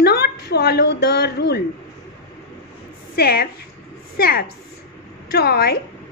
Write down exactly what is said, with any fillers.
not follow the rule. Safe, saves. Toy,